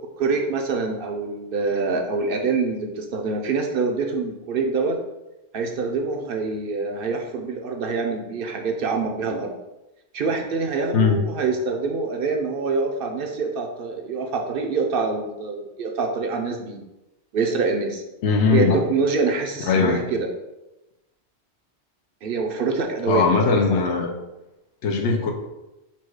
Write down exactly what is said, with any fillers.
الكوريك مثلا او او الاداه اللي بتستخدمها، في ناس لو اديته الكوريك دوت هيستخدمه، هي... هيحفر بيه الارض، هيعمل بيه حاجات يعمر بيها الارض. في واحد تاني هياخده وهيستخدمه اداه ان هو يقف على الناس، يقطع يقف على الطريق، يقطع يقطع الطريق على الناس بيه ويسرق الناس. هي التكنولوجيا انا حاسس أيوة. كده هي وفرت لك ادوات. اه مثلا تشبيه